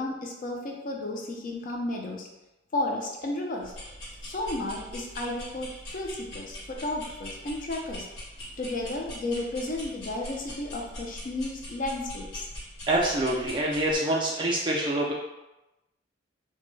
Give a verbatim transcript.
is perfect for those seeking calm meadows, forests, and rivers. Sonmarg is ideal for thrill seekers, photographers, and trekkers. Together, they represent the diversity of Kashmir's landscapes. Absolutely, and there's one very special look